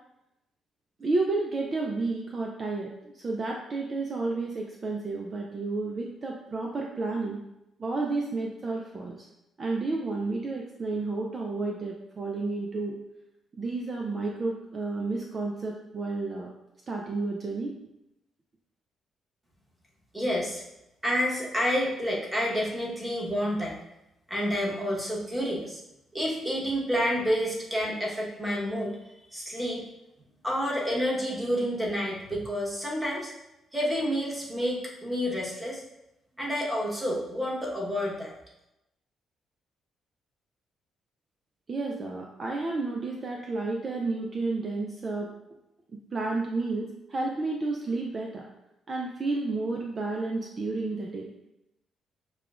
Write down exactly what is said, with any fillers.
you will get a weak or tired, so that it is always expensive, but you with the proper planning all these myths are false. And do you want me to explain how to avoid the falling into these are micro uh, misconcepts while uh, starting your journey? Yes, as I like I definitely want that. And I'm also curious if eating plant-based can affect my mood, sleep, or energy during the night because sometimes heavy meals make me restless and I also want to avoid that. Yes, uh, I have noticed that lighter, nutrient dense uh, plant meals help me to sleep better and feel more balanced during the day.